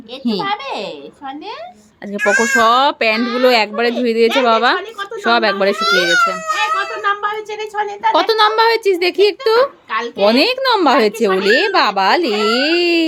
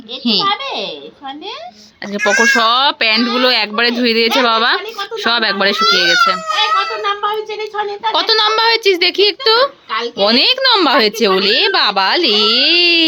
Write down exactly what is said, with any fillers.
আজকে পকো সব প্যান্টগুলো একবারে ধুয়ে দিয়েছে বাবা, সব একবারে শুকিয়ে গেছে। কত লম্বা হয়েছিস দেখি একটু, অনেক লম্বা হয়েছে ওলে বাবা লে।